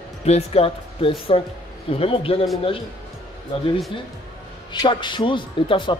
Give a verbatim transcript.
P S quatre, P S cinq, c'est vraiment bien aménagé. La vérité, chaque chose est à sa place.